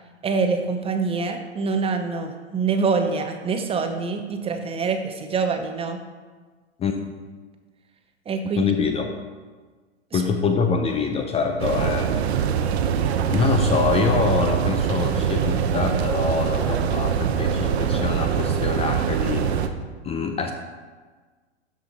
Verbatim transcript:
E le compagnie non hanno né voglia né soldi di trattenere questi giovani, no? Mh. E quindi Condivido. Questo sì. punto condivido, certo. Ehm, non lo so, io la penso sia giusta, però non penso che sia una questione anche di, mhmm, ess